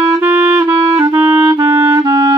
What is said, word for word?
(no speech)